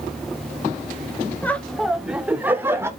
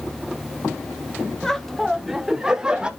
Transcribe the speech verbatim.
(no speech)